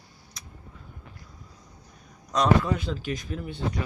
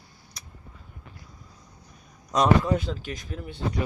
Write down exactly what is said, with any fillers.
Arkadaşlar keşfir misiniz?